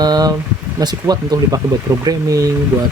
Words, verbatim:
uh, masih kuat untuk dipakai buat programming, buat